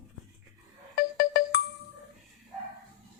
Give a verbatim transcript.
(no speech)